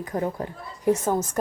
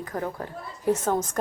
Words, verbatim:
खरोखर हे संस्कार